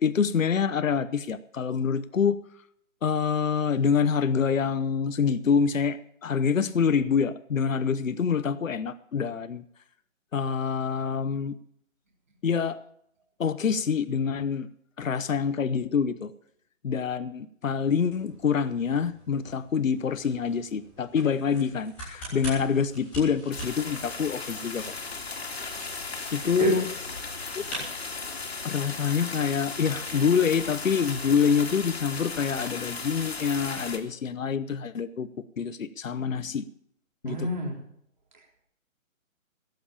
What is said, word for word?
itu sebenarnya relatif ya. Kalau menurutku uh, dengan harga yang segitu, misalnya harganya kan sepuluh ribu ya, dengan harga segitu menurut aku enak dan um, ya oke okay sih dengan rasa yang kayak gitu gitu. Dan paling kurangnya menurut aku di porsinya aja sih. Tapi balik lagi kan, dengan harga segitu dan porsi segitu menurut aku oke okay juga kok. Itu rasanya kayak ya gulai, tapi gulainya tuh dicampur kayak ada dagingnya, ada isian lain, terus ada kerupuk gitu sih, sama nasi gitu. Hmm.